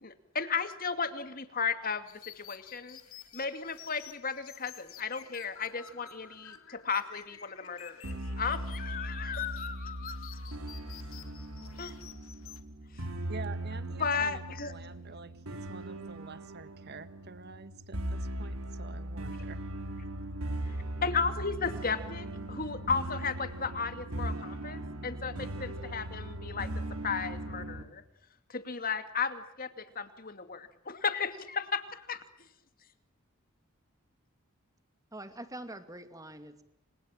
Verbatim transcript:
And I still want Andy to be part of the situation. Maybe him and Floyd can be brothers or cousins. I don't care. I just want Andy to possibly be one of the murderers. Huh? Yeah, Andy but, is kind of like he's one of the lesser characterized at this point, so I wonder. And also he's the skeptic who also has like the audience moral compass, and so it makes sense to have him be like the surprise murderer. To be like, I'm a skeptic because I'm doing the work. oh, I, I found our great line. It's